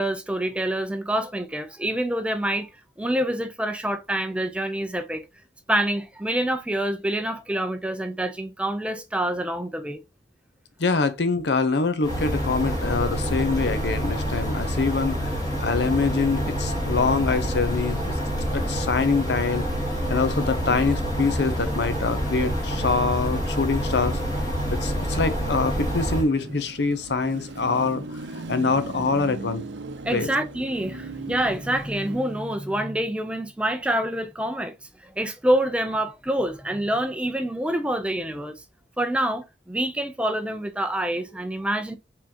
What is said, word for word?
storytellers, and cosmic gifts. Even though they might only visit for a short time, their journey is epic, spanning millions of years, billions of kilometers, and touching countless stars along the way. Yeah, I think I'll never look at a comet uh, the same way again. Next time I see one, I'll imagine its long ice journey, its, its shining tail, and also the tiny pieces that might uh, create star, shooting stars. It's, it's like uh, witnessing vis- history, science, art, and art all are at one place. Exactly. Yeah, exactly. And who knows, one day humans might travel with comets, explore them up close, and learn even more about the universe. For now, we can follow them with our eyes and imagine